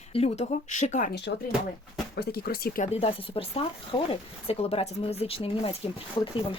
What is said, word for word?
лютого шикарніше отримали ось такі кросівки Adidas Superstar Hore. Це колаборація з музичним німецьким колективом